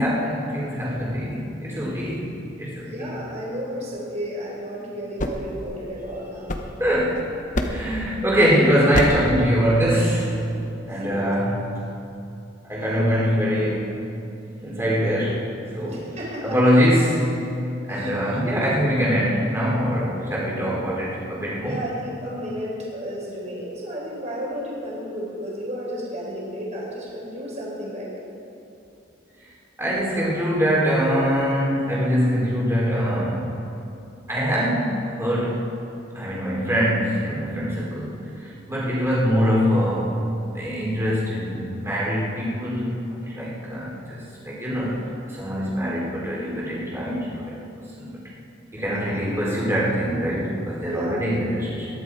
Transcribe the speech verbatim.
happen. Things happen daily. It's okay. It's okay. Yeah, I know it's okay. I'm not really worried about it at all now. Okay, it was nice talking to you about this. And uh, I kind of went very inside there. So, apologies. And uh, yeah, I think we can end now, or shall we talk about it a bit Yeah, more? I think a minute is remaining. So I think why don't you conclude? Because you are just gathering data. Just conclude something like, I just conclude that um, I will just conclude that um, I have heard, I mean, my friends, in my friend circle, but it was more of a interest in married people, not like uh, just like you know, someone is married but a little bit inclined, you know, kind of person, but you cannot really pursue that thing, right? Because they're yeah. already in a relationship.